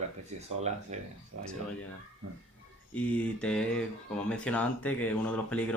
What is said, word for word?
La especie sola se, se va a llevar. Y te, como he mencionado antes, que uno de los peligros